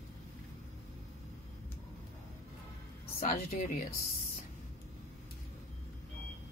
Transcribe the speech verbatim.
Sagittarius.